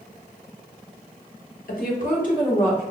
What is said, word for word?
At the approach of an